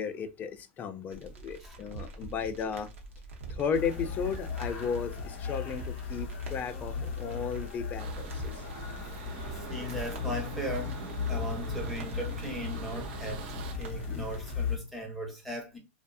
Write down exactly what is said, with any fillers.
where it stumbled a bit. Uh, by the third episode, I was struggling to keep track of all the battles. See, that's my fear. I want to be entertained, not have to take notes to understand what's happening.